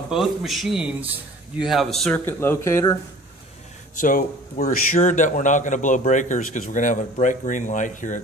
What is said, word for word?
Both machines, you have a circuit locator. So we're assured that we're not going to blow breakers because we're going to have a bright green light here at